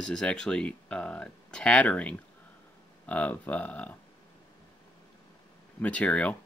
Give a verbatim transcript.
This is actually uh, tattering of uh, material.